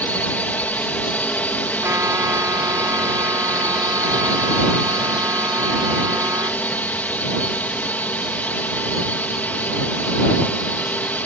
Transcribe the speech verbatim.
(no speech)